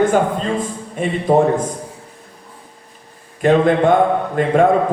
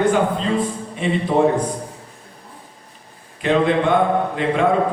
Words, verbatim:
Desafios em vitórias. Quero lembrar, lembrar o